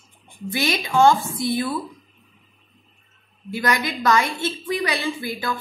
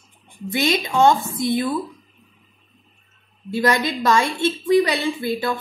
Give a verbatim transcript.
weight of C U divided by equivalent weight of